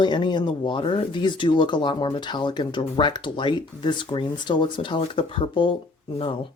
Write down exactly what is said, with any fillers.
any in the water. These do look a lot more metallic in direct light. This green still looks metallic. The purple, no.